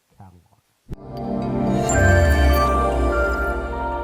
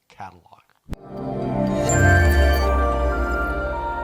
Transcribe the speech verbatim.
catalog.